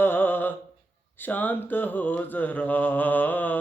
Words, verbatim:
शांत हो जरा.